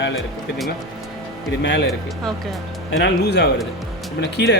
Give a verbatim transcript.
மேலே இருக்குது பார்த்துங்க, இது மேலே இருக்குது. ஓகே, அதனால் லூஸாக வருது. இப்போ நான் கீழே